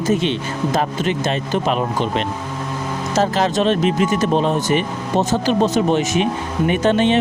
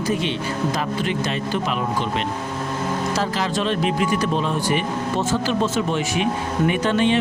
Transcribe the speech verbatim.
থেকে দাপ্তরিক দায়িত্ব পালন করবেন। তার কার্যালয়ের বিবৃতিতে বলা হয়েছে, পঁচাত্তর বছর বয়সী নেতানিয়াহু